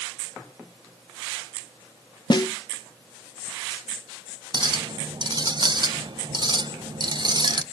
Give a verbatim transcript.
(no speech)